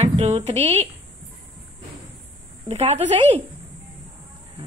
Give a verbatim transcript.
One two three दिखा तो सही।